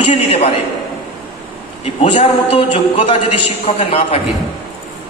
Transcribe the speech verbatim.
বুঝে নিতে পারে। এই বোঝার মতো যোগ্যতা যদি শিক্ষকের না থাকে